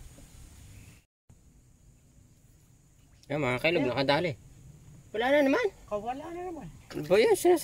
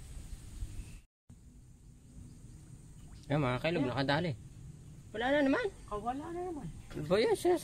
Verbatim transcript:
Yan mga kailog, nakadali. Wala na naman. Oh, wala na naman. Ba yan,